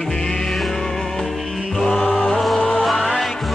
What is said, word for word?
No, I